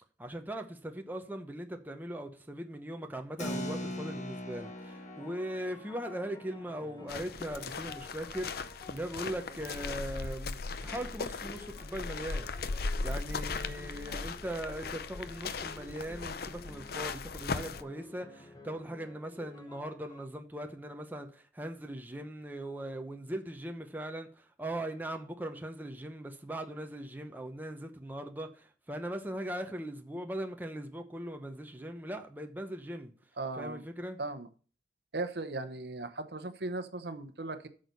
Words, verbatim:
عشان تعرف تستفيد اصلا باللي انت بتعمله، او تستفيد من يومك عامه او الوقت الفاضي بالنسبه لك. وفي واحد قالها لي كلمه او قريتها قبل كده مش فاكر، ده بيقول لك آه، حاول تبص لنص الكوبايه المليان. يعني انت انت بتاخد النص المليان وتسيبك من الفاضي، تاخد الحاجه الكويسه، تاخد الحاجه ان مثلا النهارده انا نظمت وقت ان انا مثلا هنزل الجيم و- ونزلت الجيم فعلا. اه اي نعم بكره مش هنزل الجيم بس بعده نازل الجيم، او ان انا نزلت النهارده. فانا مثلا هاجي على اخر الاسبوع بدل ما كان الاسبوع كله ما بنزلش جيم، لا بقيت بنزل جيم. فاهم اه الفكره؟ فاهمة. هي في يعني حتى بشوف في ناس مثلا بتقول لك ايه،